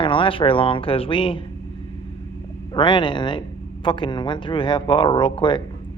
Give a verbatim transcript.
gonna last very long because we ran it and it fucking went through half bottle real quick.